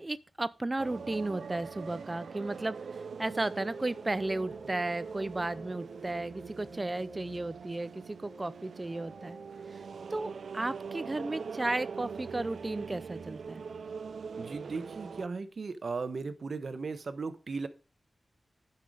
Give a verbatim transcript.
एक अपना रूटीन होता है सुबह का कि मतलब ऐसा होता है ना, कोई पहले उठता है, कोई बाद में उठता है, किसी को चाय चाहिए होती है, किसी को कॉफी चाहिए होता है। तो आपके घर में चाय कॉफी का रूटीन कैसा चलता है? जी, देखिए क्या है कि अ, मेरे पूरे घर में सब लोग टी